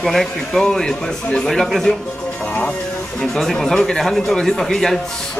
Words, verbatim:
Conecto y todo y después les doy la presión. Ah. Y entonces con solo que le jale un toquecito aquí ya el,